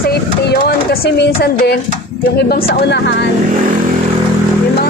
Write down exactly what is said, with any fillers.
Safety yon kasi minsan din, yung ibang sa unahan, yung mga